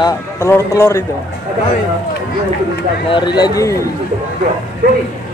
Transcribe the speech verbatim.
telur-telur itu. Lari lagi.